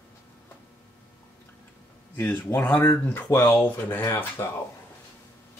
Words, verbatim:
is one hundred twelve and a half thou.